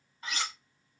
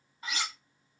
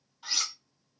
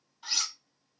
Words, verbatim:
(no speech)